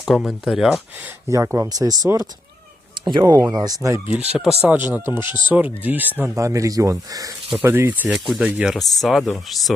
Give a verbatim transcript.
в коментарях, як вам цей сорт. Його у нас найбільше посаджено, тому що сорт дійсно на мільйон. Ви подивіться, яку дає розсаду.